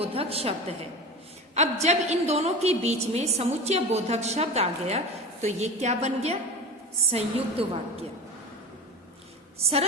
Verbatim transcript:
बोधक शब्द है। अब जब इन दोनों के बीच में समुच्चय बोधक शब्द आ गया तो ये क्या बन गया? संयुक्त वाक्य। सरल